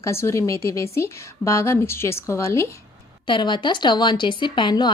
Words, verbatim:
కసూరి మేతి వేసి బాగా మిక్స్ చేసుకోవాలి. తర్వాత స్టవ్ ఆన్ చేసి ప్యాన్లో